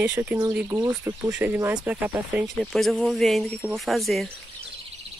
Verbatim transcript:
Mexo aqui no ligusto, puxo ele mais pra cá pra frente, depois eu vou ver ainda o que, que eu vou fazer.